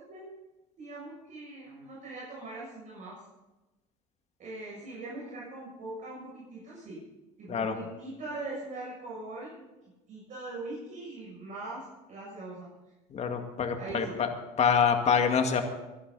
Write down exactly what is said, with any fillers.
digamos que no te voy a tomar así nomás. Eh, sí, voy a mezclar con coca un poquitito, sí. Tipo un Claro. poquitito de ese alcohol, un poquitito de whisky y más gaseosa. Claro, para que, Ahí para que, sí. pa- pa- para que no sea